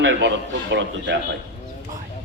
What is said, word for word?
বরাদ্দ দেওয়া হয়।